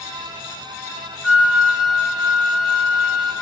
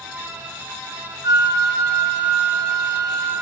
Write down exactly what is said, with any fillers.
(no speech)